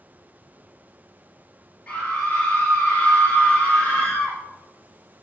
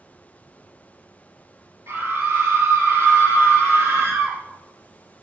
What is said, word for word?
(no speech)